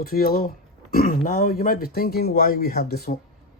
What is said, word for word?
to yellow. Now you might be thinking why we have this